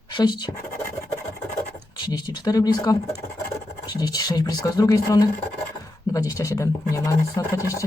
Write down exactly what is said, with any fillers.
sześć, trzydzieści cztery blisko, trzydzieści sześć blisko z drugiej strony, dwadzieścia siedem, nie ma nic na dwadzieścia